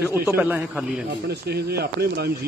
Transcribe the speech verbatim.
ਉਸ ਤੋਂ ਪਹਿਲਾਂ ਇਹ ਖਾਲੀ ਰਹਿੰਦੀ ਆਪਣੇ ਆਪਣੇ ਮੁਲਾਜ਼ਮ